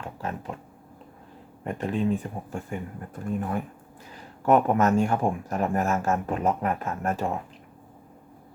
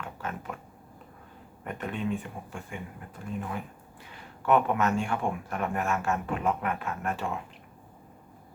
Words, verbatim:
ของการปลดแบตเตอรี่มี สิบหกเปอร์เซ็นต์ แบตเตอรี่น้อยก็ประมาณนี้ครับผมสำหรับแนวทางการปลดล็อกรหัสผ่านหน้าจอ